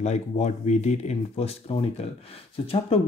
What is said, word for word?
like what we did in First Chronicle. So chapter